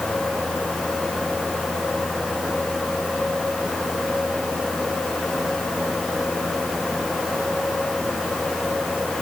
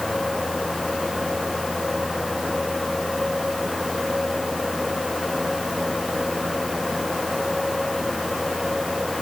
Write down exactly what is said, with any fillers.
(no speech)